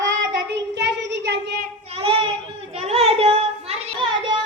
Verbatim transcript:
દાદી ક્યાં સુધી ચાલશે? ચાલે એટલું ચાલવા દો.